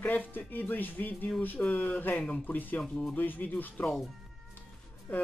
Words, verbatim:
Minecraft e dois vídeos uh, random, por exemplo, dois vídeos troll.